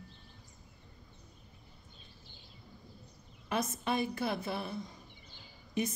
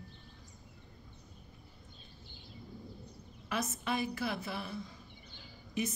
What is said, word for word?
As I gather